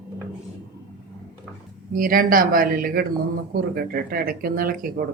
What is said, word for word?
ഈ രണ്ടാം പാലിൽ കിടന്നൊന്ന് കുറുകട്ടിട്ട് ഇടയ്ക്കൊന്ന് ഇളക്കി കൊടുക്കും.